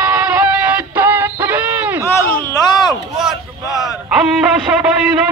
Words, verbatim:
আল্লাহু আকবার। আমরা সবাই